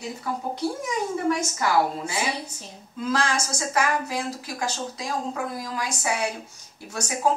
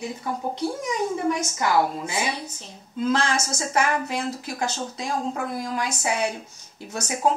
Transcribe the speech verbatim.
Tem que ficar um pouquinho ainda mais calmo, né? Sim, sim. Mas você tá vendo que o cachorro tem algum probleminha mais sério e você